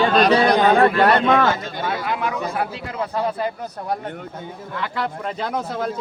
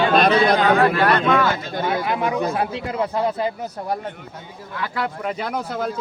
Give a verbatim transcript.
શાંતિ કરવા સાહેબ નો સવાલ નથી, આખા પ્રજાનો સવાલ છે.